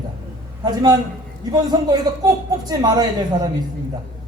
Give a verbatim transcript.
하지만 이번 선거에서 꼭 뽑지 말아야 될 사람이 있습니다.